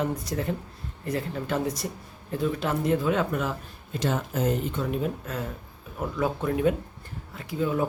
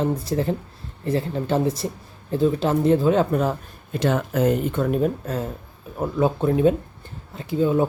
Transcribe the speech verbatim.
টান দিচ্ছি, দেখেন এই দেখেন আমি টান দিচ্ছি, এই দুটো টান দিয়ে ধরে আপনারা এটা ই করে নেবেন, লক করে নেবেন। আর কীভাবে লক